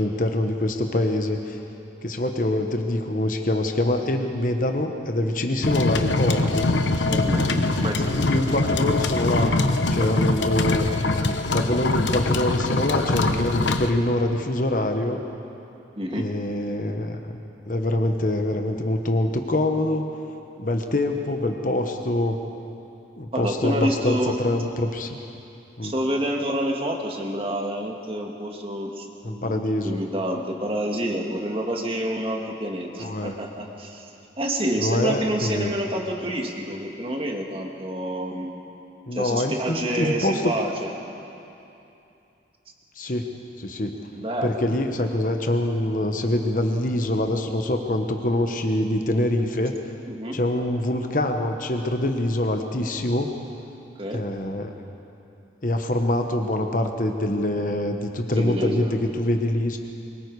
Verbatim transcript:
all'interno di questo paese, che se vuoi te, te dico come si chiama, si chiama El Médano ed è vicinissimo all'aeroporto. In quattro ore sono là, cioè da volendo in quattro ore sono là, c'è anche per un'ora di fuso orario, mm-hmm. e è veramente, veramente molto molto comodo, bel tempo, bel posto, un posto allora, abbastanza tra, troppo... Sto vedendo ora le foto, sembra veramente un posto un paradiso. Invitante, paradisiaco, sembra quasi un altro pianeta. Eh, eh sì, non sembra è... che non sia nemmeno tanto turistico, perché non vedo tanto... Cioè, no, sono spiagge selvagge. Sì, sì, sì. Beh. Perché lì, sai cos'è? C'è un... Se vedi dall'isola, adesso non so quanto conosci di Tenerife, mm-hmm. c'è un vulcano al centro dell'isola altissimo, okay. eh, e ha formato buona parte delle, di tutte le montagnette che tu vedi lì